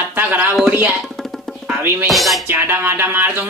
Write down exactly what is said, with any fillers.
खराब हो रही है, अभी मैं ये चाटा माटा मार दूंगा।